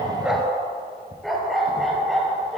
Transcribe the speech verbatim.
(no speech)